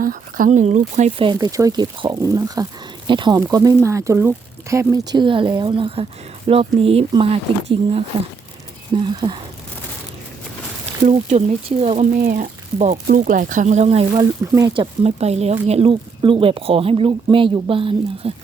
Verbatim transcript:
ครั้งหนึ่งลูกให้แฟนไปช่วยเก็บของนะคะแอดหอมก็ไม่มาจนลูกแทบไม่เชื่อแล้วนะคะรอบนี้มาจริงๆนะคะนะคะลูกจนไม่เชื่อว่าแม่บอกลูกหลายครั้งแล้วไงว่าแม่จะไม่ไปแล้วเงี้ยลูกลูกแบบขอให้ลูกแม่อยู่บ้านนะคะ